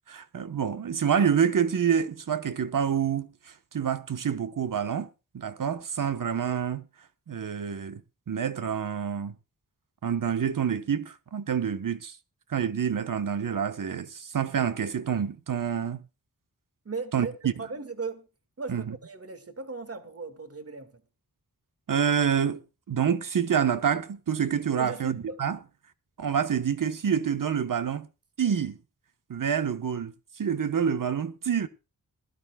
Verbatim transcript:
Euh, Bon, si moi je veux que tu sois quelque part où tu vas toucher beaucoup au ballon, d'accord, sans vraiment euh, mettre en, en danger ton équipe en termes de but. Quand je dis mettre en danger là, c'est sans faire encaisser ton, ton, Mais, ton mais le équipe. problème, c'est que moi, je peux pas Mhm. dribbler. Je sais pas comment faire pour, pour dribbler, en fait. Euh, donc, si tu es en attaque, tout ce que tu auras à Je faire au suis, départ, on va se dire que si je te donne le ballon, tire vers le goal. Si je te donne le ballon, tire.